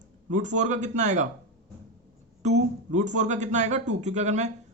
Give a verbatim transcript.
root four का कितना आएगा टू, रूट फोर का कितना आएगा टू, क्योंकि अगर मैं